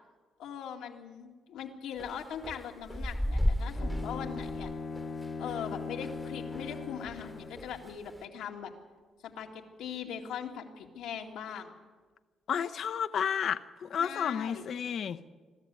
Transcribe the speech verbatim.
เออมันมันกินแล้วต้องการลดน้ำหนักนะแต่ถ้าสมมติว่าวันไหนอ่ะเออแบบไม่ได้คลิปไม่ได้คุมอาหารเนี่ยก็จะแบบมีแบบไปทำแบบสปาเกตตี้เบคอนผัดพริกแห้งบ้าง อ๋อชอบอ่ะคุณอ้อใช่ สอนหน่อยสิ